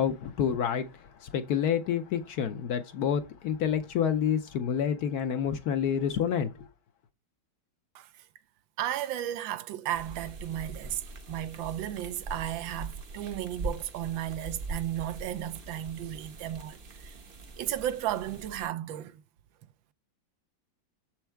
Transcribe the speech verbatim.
how to write speculative fiction that's both intellectually stimulating and emotionally resonant. I will have to add that to my list. My problem is I have too many books on my list and not enough time to read them all. It's a good problem to have though.